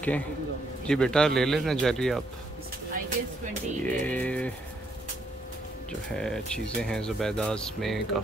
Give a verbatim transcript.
Okay जी बेटा ले लेना जाली आप। ये जो है चीज़ें हैं ज़ुबैदास में काफ़ी